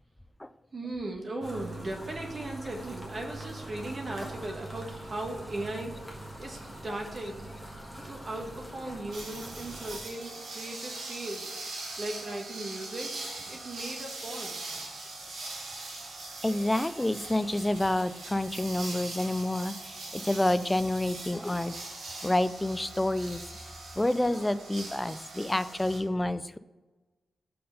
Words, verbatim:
Hmm. Oh, definitely unsettling. I was just reading an article about how A I is starting to outperform humans in certain creative fields, like writing music. It made a pause. Exactly, it's not just about crunching numbers anymore. It's about generating art, writing stories. Where does that leave us, the actual humans